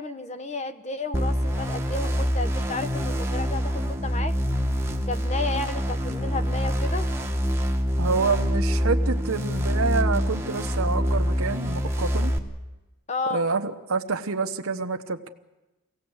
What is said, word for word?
الميزانية قد ايه وراس المال قد ايه وكنت قد ايه، عارف ان المزرعة دي هتاخد مدة معاك كبناية يعني تاخد منها بناية وكده. هو مش حتة البناية، أنا كنت بس هأجر مكان مؤقتا اه آه، أف- أفتح فيه بس كذا مكتب